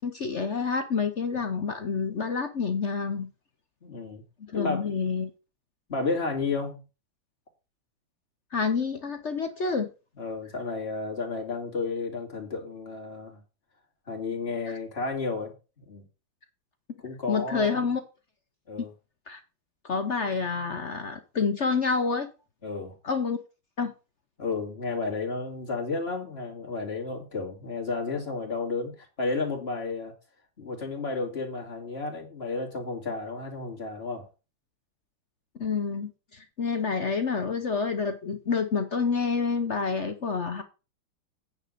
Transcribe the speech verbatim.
Anh chị ấy hay hát mấy cái dòng bạn ballad nhẹ nhàng. Ừ. Thường bà, thì bà biết Hà Nhi không? Hà Nhi à, tôi biết chứ. Ờ, dạo này dạo này đang tôi đang thần tượng uh, Hà Nhi nghe khá nhiều ấy. Ừ. Cũng có một thời hâm mộ. Ừ. Có bài à, từng cho nhau ấy. Ừ. Ông có không? Ừ, nghe bài đấy nó da diết lắm, nghe bài đấy nó kiểu nghe da diết xong rồi đau đớn. Bài đấy là một bài một trong những bài đầu tiên mà Hà Nhi hát đấy, bài đấy là trong phòng trà, đúng không? Hát trong phòng trà đúng không? Ừ. Nghe bài ấy mà ôi giời ơi, đợt đợt mà tôi nghe bài ấy của